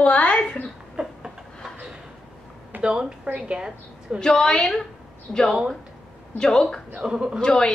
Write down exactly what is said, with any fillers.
What? Don't forget to join. Like. Don't. Joke? No. Join.